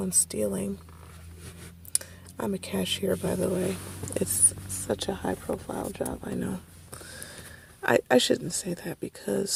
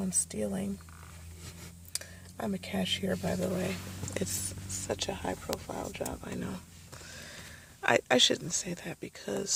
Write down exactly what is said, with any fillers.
on stealing. I'm a cashier, by the way. It's such a high-profile job, I know. I, I shouldn't say that because